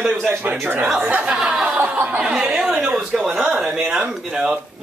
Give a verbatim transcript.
It was actually going to turn out. I mean, I didn't really know what was going on. I mean, I'm, you know.